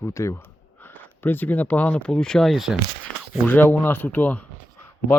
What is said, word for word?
крутив. В принципі, непогано виходить. Уже у нас тут